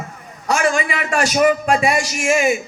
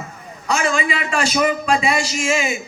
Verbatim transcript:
अडवण्याचा शोक पथ्याशी आहे